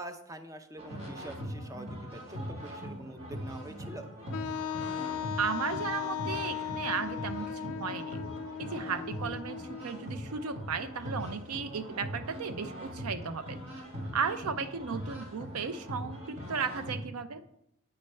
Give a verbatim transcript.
স্থানীয় আসলে কোনো কৃষি অফিসের সহযোগিতায় ছোট্ট পরিসরে কোনো উদ্যোগ নেওয়া হয়েছিল? আমার জানা মতে এখানে আগে তেমন কিছু হয়নি। এই যে হাতে কলমে শেখার যদি সুযোগ পাই তাহলে অনেকেই এই ব্যাপারটাতে বেশ উৎসাহিত হবেন। আর সবাইকে নতুন গ্রুপে সম্পৃক্ত রাখা যায় কিভাবে?